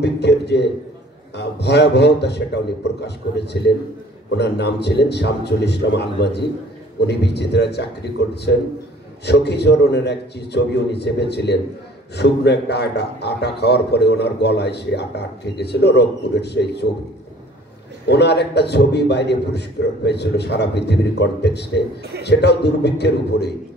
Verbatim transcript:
বৃক্ষের যে ভয়াবহতা সেটা উনি প্রকাশ করেছিলেন। ওনার নাম ছিলেন শামসুল ইসলাম আলমাজি। উনি বিচিত্রায় চাকরি করছেন। সখীচরণের এক ছবি উনি চেপেছিলেন। শুকনো একটা আটা আটা খাওয়ার পরে ওনার গলায় সে আটা আটকে গেছিল, রংপুরের সেই ছবি। ওনার একটা ছবি বাইরে পুরস্কার পেয়েছিল সারা পৃথিবীর কনটেক্সটে, সেটাও দুর্ভিক্ষের উপরেই।